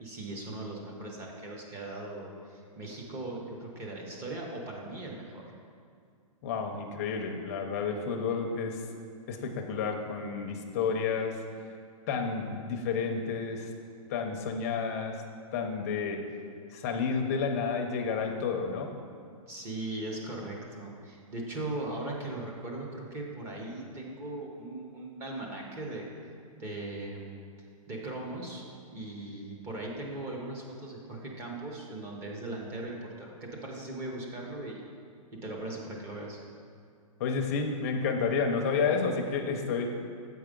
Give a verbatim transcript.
Y sí, es uno de los mejores arqueros que ha dado México, yo creo que de la historia, o para mí el mejor. Wow, increíble. La verdad, el fútbol es espectacular con historias tan diferentes, tan soñadas, tan de salir de la nada y llegar al todo, ¿no? Sí, es correcto. De hecho, ahora que lo recuerdo, creo que por ahí tengo un, un almanaque de, de, de cromos y por ahí tengo algunas fotos de Jorge Campos en donde es delantero y portero. ¿Qué te parece si voy a buscarlo y, y te lo presto para que lo veas? Oye, sí, me encantaría. No sabía eso, así que estoy